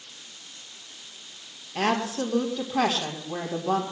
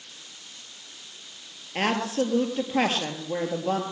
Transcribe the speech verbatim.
Absolute depression where the bump